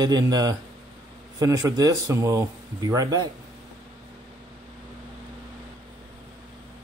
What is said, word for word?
And uh, finish with this, and we'll be right back.